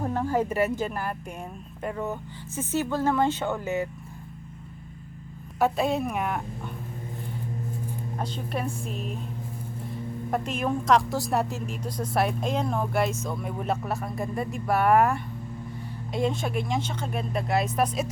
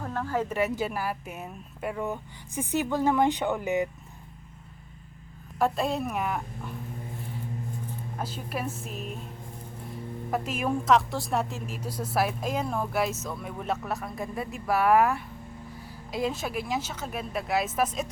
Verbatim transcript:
ng hydrangea natin, pero sisibol naman siya ulit. At ayan nga, as you can see, pati yung cactus natin dito sa side, ayan o guys, oh, may bulaklak, ang ganda, diba? Ayan siya, ganyan siya kaganda guys. Tapos ito